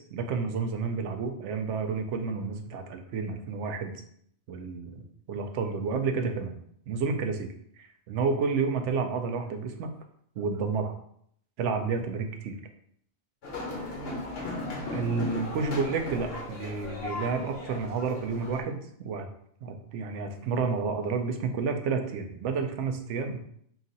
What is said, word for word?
ده كان نظام زمان بيلعبوه ايام بقى روني كولمان والناس بتاعت ألفين ألفين وواحد وال... والابطال دول، وقبل كده كمان النظام الكلاسيكي ان هو كل يوم هتلعب عضله واحده في جسمك وتدمرها، تلعب ليها تمارين كتير. البوش بول ليج لا، بي- بيلعب اكتر من عضله في اليوم الواحد، و يعني هتتمرن على عضلات جسمك كلها في ثلاث ايام بدل خمس ايام